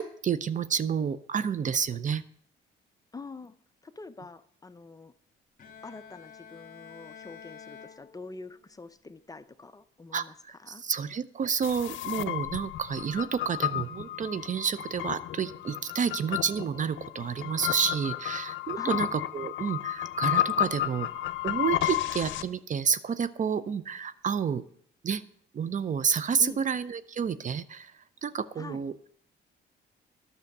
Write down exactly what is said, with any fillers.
っていう気持ちもあるんですよね。ああ、例えば、あの、新たな自分を表現するとしたら、どういう服装をしてみたいとか思いますか？それこそ、もうなんか色とかでも本当に原色でわっといいきたい気持ちにもなることありますし、もっとなんかこあう、うん、柄とかでも思い切ってやってみて、そこでこう、うん、合うね、ものを探あ、うん、すぐらいの勢いで、なんかこはい。う